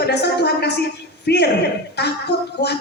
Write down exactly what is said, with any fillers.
pada saat Tuhan kasih fear, takut, khawatir.